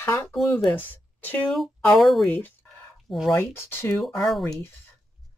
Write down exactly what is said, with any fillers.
hot glue this to our wreath, right to our wreath.